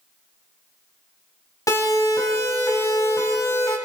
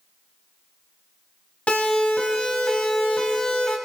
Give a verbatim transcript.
(no speech)